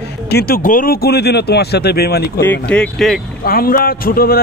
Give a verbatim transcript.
কিন্তু গরু কোনোদিনও তোমার সাথে বেইমানি করবে না। ঠিক ঠিক ঠিক। আমরা ছোটবেলা